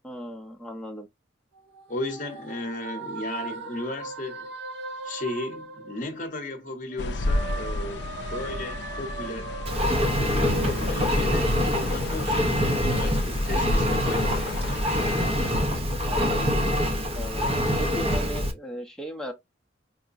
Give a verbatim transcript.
Hımm, anladım. O yüzden, eee, yani, üniversite şeyi ne kadar yapabiliyorsa, eee, böyle popüler, eee, şeyleri açıp test çözmek. Anladım. Eee, peki, hani, eee, şeyi mer